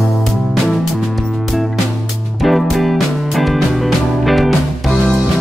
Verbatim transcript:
(no speech)